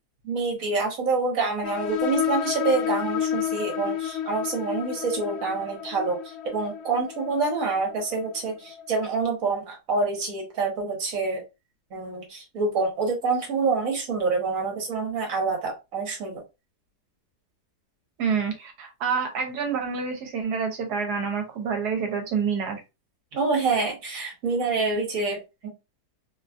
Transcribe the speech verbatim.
মেয়েদের আসলে ওর গান মানে আমি রূপম ইসলাম হিসেবে গান শুনছি এবং আমার কাছে মনে হয়েছে যে ওর গান অনেক ভালো এবং কণ্ঠগুলা না আমার কাছে হচ্ছে যেমন অনুপম, অরিজিৎ, তারপর হচ্ছে উম রূপম, ওদের কণ্ঠগুলো অনেক সুন্দর এবং আমার কাছে মনে হয় আলাদা, অনেক সুন্দর। হুম। আহ একজন বাংলাদেশি সিঙ্গার আছে, তার গান আমার খুব ভালো লাগে, সেটা হচ্ছে মিনার। ও হ্যাঁ, মিনারের ওই যে